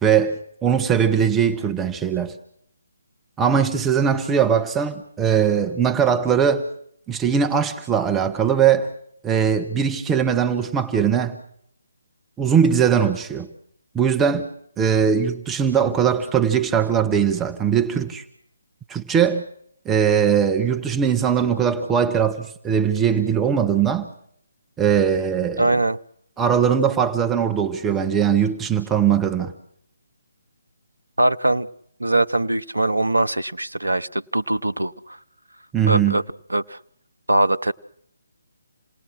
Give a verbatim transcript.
ve onu sevebileceği türden şeyler. Ama işte Sezen Aksu'ya baksan e, nakaratları işte yine aşkla alakalı ve e, bir iki kelimeden oluşmak yerine uzun bir dizeden oluşuyor. Bu yüzden e, yurt dışında o kadar tutabilecek şarkılar değil zaten. Bir de Türk Türkçe e, yurt dışında insanların o kadar kolay telaffuz edebileceği bir dil olmadığından e, Aynen. aralarında fark zaten orada oluşuyor bence. Yani yurt dışında tanınmak adına. Tarkan zaten büyük ihtimal ondan seçmiştir ya, işte du du du du. Hı Öp hı. öp öp. Daha da te-